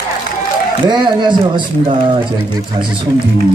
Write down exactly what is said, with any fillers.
네, 안녕하세요. 반갑습니다. 저희 가수 손비